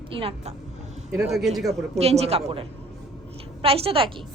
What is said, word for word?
ইনারটা, এটা তো গেঞ্জি কাপড়ের, গেঞ্জি কাপড়ের। প্রাইসটা তো একই।